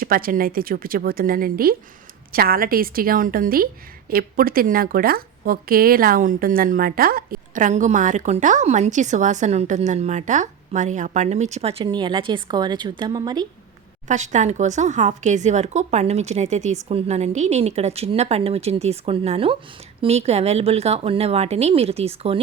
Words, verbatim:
పచ్చడిని అయితే చూపించబోతున్నానండి. చాలా టేస్టీగా ఉంటుంది. ఎప్పుడు తిన్నా కూడా ఒకేలా ఉంటుందన్నమాట. రంగు మారకుండా మంచి సువాసన ఉంటుందన్నమాట. మరి ఆ పండుమిర్చి పచ్చడిని ఎలా చేసుకోవాలో చూద్దామా మరి. ఫస్ట్ దానికోసం హాఫ్ కేజీ వరకు పండుమిర్చిని అయితే తీసుకుంటున్నానండి. నేను ఇక్కడ చిన్న పండుమిర్చిని తీసుకుంటున్నాను. మీకు అవైలబుల్గా ఉన్న వాటిని మీరు తీసుకొని